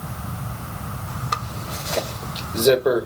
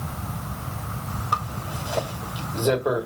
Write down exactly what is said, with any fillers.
Zipper.